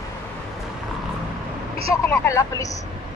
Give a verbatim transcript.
Besok aku makan lah, please.